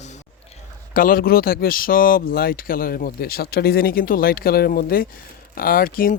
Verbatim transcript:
কালারগুলো থাকবে সব লাইট কালারের মধ্যে, সাতটা ডিজাইনই কিন্তু লাইট কালারের মধ্যে। আর কিন্তু